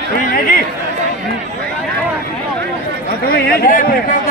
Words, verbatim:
Ready?